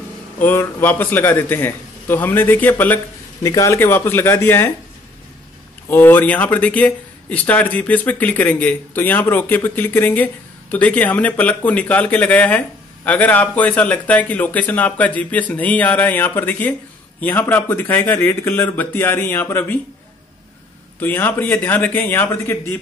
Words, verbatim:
और वापस लगा देते हैं। तो हमने देखिए पलक निकाल के वापस लगा दिया है और यहाँ पर देखिए स्टार्ट जीपीएस पे क्लिक करेंगे तो यहाँ पर ओके पे क्लिक करेंगे तो देखिए हमने पलक को निकाल के लगाया है। अगर आपको ऐसा लगता है कि लोकेशन आपका जीपीएस नहीं आ रहा है, यहाँ पर देखिए यहाँ पर आपको दिखाएगा रेड कलर बत्ती आ रही है यहाँ पर अभी। तो यहाँ पर ये ध्यान रखें, यहाँ पर देखिए